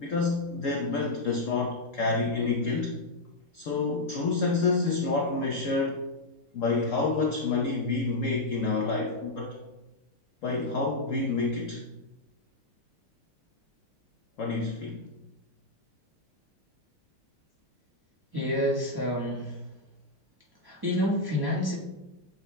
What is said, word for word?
because their wealth does not carry any guilt. So, true success is not measured by how much money we make in our life, but by how we make it. What do you feel? Yes, um, you know, finance.